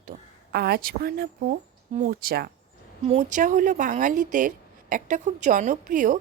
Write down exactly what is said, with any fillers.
তো আজ বানাবো মোচা। মোচা হলো বাঙালিদের একটা খুব জনপ্রিয়